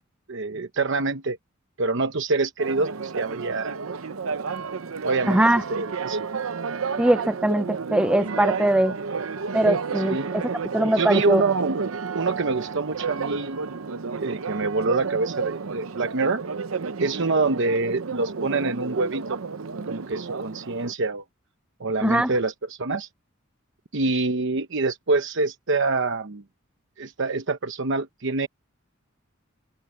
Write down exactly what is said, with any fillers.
eh, eternamente, pero no tus seres queridos, pues sí habría, obviamente sí Ajá, estaría difícil. sí, exactamente, e es parte de, pero sí, Sí, ese capítulo me yo vi pareció uno, uno que me gustó mucho a mí, eh, que me voló la cabeza de, de Black Mirror, es uno donde los ponen en un huevito, como que su conciencia o, o la mente de ajá, las personas, y, y después esta, esta, esta persona tiene